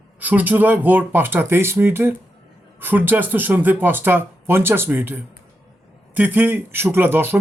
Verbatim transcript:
সূর্যোদয় ভোর পাঁচটা তেইশ মিনিটে, সূর্যাস্ত সন্ধ্যে পাঁচটা পঞ্চাশ মিনিটে। তিথি শুক্লা দশমী।